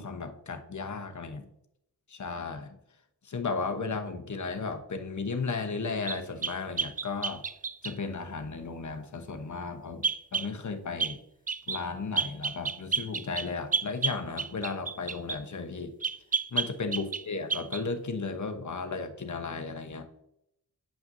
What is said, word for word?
ความแบบกัดยากอะไรเงี้ยใช่ซึ่งแบบว่าเวลาผมกินอะไรแบบเป็นมีเดียมแรร์หรือแรร์อะไรส่วนมากอะไรเงี้ยก็จะเป็นอาหารในโรงแรมซะส่วนมากเราเราไม่เคยไปร้านไหนแล้วแบบรู้สึกถูกใจเลยอะแล้วอีกอย่างนะเวลาเราไปโรงแรมใช่ไหมพี่มันจะเป็นบุฟเฟ่ต์เราก็เลือกกินเลยว่าแบบว่าเราอยากกินอะไรอะไรเงี้ย